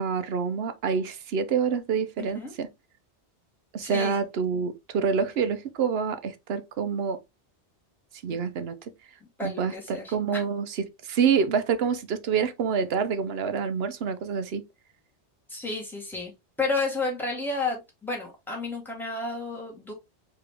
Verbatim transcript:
a Roma hay siete horas de Ujú. diferencia. O Sí, sea, tu, tu reloj biológico va a estar como, si llegas de noche, para va a estar enloquecer. como si, sí, va a estar como si tú estuvieras como de tarde, como a la hora de almuerzo, una cosa así. Sí, sí, sí. Pero eso en realidad, bueno, a mí nunca me ha dado